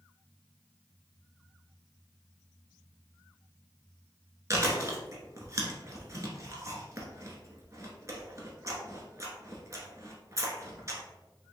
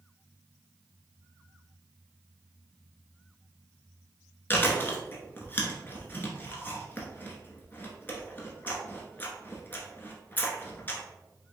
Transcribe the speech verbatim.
(no speech)